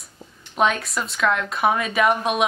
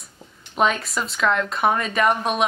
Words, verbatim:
Like, subscribe, comment down below.